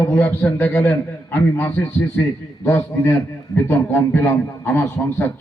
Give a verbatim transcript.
ব্যবসা দেখালেন আমি মাসের শেষে দশ দিনের বেতন কম পেলাম, আমার সংসার